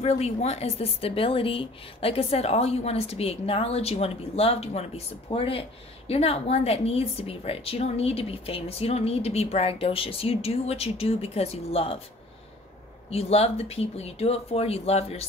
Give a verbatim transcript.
really want is the stability. Like I said, all you want is to be acknowledged. You want to be loved. You want to be supported. You're not one that needs to be rich. You don't need to be famous. You don't need to be braggadocious. You do what you do because you love. You love the people you do it for. You love yourself.